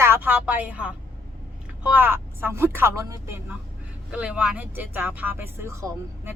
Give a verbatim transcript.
จ๋าพาไปค่ะเพราะว่าสาวมดขับรถไม่เป็นเนาะก็เลยวานให้เจ๊จ๋าพาไปซื้อของใน